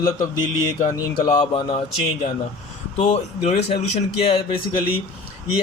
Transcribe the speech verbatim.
मतलब तब्दीली एक आनी, इनकलाब आना, चेंज आना। तो ग्लोरियस रेवोल्यूशन क्या है बेसिकली, ये